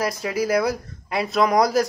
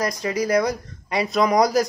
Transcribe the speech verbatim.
at study level, and from all the